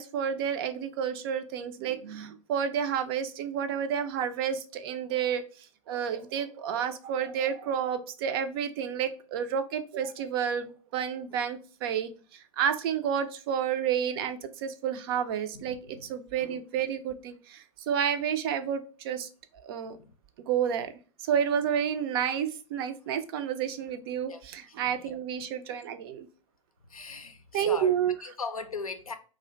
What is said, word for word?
for their agricultural things, like for their harvesting whatever they have harvest in their, uh, if they ask for their crops, their everything, like uh, rocket festival, bun bank fay, asking gods for rain and successful harvest, like it's a very very good thing. So I wish I would just uh, go there. So it was a very nice nice nice conversation with you. I Definitely. think we should join again. Thank Sure. you. Looking forward to it.